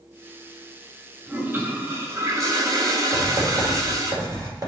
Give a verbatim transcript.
(no speech)